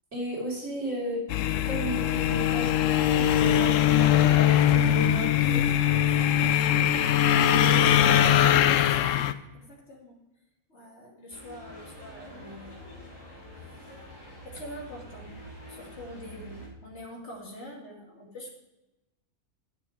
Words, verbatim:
Et aussi, heu, comme il était pas très très limpide. Exactement. Ouais, le choix le choix est est très important, surtout au début. On est encore jeune, on peut